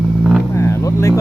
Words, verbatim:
รถเล็ก